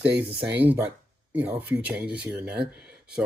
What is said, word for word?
stays the same, but, you know, a few changes here and there. So